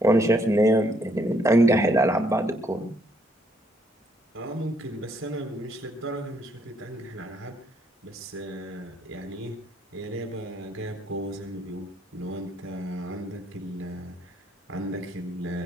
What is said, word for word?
وانا شايف ان هي يعني من انجح الالعاب بعد الكوره. اه ممكن، بس انا مش للدرجه، مش فكره انجح الالعاب. بس آه يعني ايه، هي لعبه جايه بقوه زي ما بيقول، اللي هو انت عندك ال عندك ال